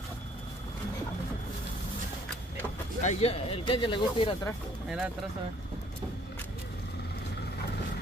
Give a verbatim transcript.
Ay, yo, el que le gusta ir atrás, era atrás a ver.